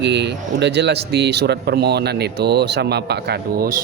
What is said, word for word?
Udah jelas di surat permohonan itu sama Pak Kadus